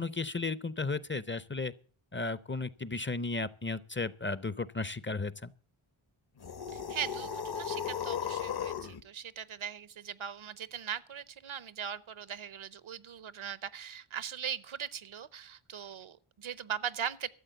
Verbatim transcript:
কখনো কি আসলে এরকমটা হয়েছে যে আসলে আ কোনো একটি বিষয় নিয়ে আপনি হচ্ছে আ দুর্ঘটনার শিকার হয়েছেন? হ্যাঁ, দুর্ঘটনার শিকার তো অবশ্যই হয়েছি। তো সেটাতে দেখা গেছে যে বাবা-মা যেতে না করেছিল, আমি যাওয়ার পরেও দেখা গেল যে ওই দুর্ঘটনাটা আসলেই ঘটেছিল। তো যেহেতু বাবা জানতেন